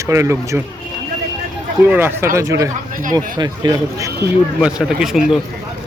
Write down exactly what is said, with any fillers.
করে লোকজন পুরো রাস্তাটা জুড়ে খুবই বাচ্চাটা কি সুন্দর।